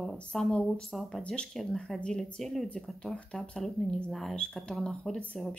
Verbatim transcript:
самой лучшей поддержки находили те люди, которых ты абсолютно не знаешь, которые находятся вообще